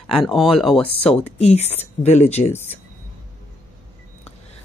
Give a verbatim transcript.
and all our southeast villages.